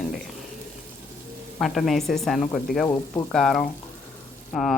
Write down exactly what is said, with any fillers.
అండి. మటన్ వేసేసాను, కొద్దిగా ఉప్పు కారం